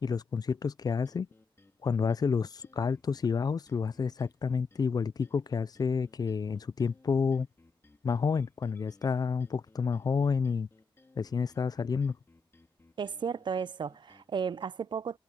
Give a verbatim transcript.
y los conciertos que hace, cuando hace los altos y bajos, lo hace exactamente igualitico que hace que en su tiempo más joven, cuando ya está un poquito más joven y recién estaba saliendo. Es cierto eso. Eh, hace poco